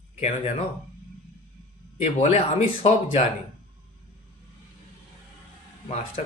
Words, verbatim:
কেন জানো? এ বলে আমি সব জানি। মাস্টার